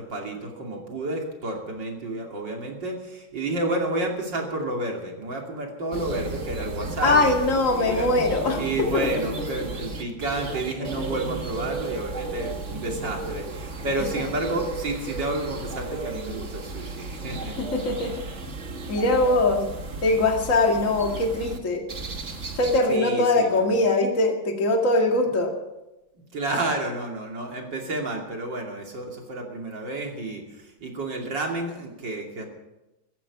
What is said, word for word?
palitos como pude, torpemente obviamente, y dije, bueno, voy a empezar por lo verde, me voy a comer todo lo verde, que era el wasabi. ¡Ay, no, me y, muero! Y bueno, el picante, dije, no vuelvo a probarlo, y obviamente un desastre. Pero sin embargo, sí, sí tengo que confesarte que a mí me gusta el sushi. Mirá vos, el wasabi, no, qué triste. Ya te arruinó sí, toda sí. la comida, ¿viste? Te quedó todo el gusto. Claro, no, no, no, empecé mal, pero bueno, eso, eso fue la primera vez y, y con el ramen que, que